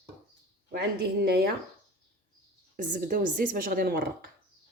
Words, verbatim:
وعندي هنايا الزبده والزيت باش غادي نورق.